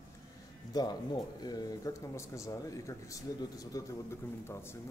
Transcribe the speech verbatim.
Да, но, э, как нам рассказали, и как следует из вот этой вот документации,